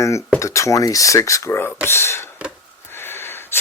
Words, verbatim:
And the twenty-six grubs.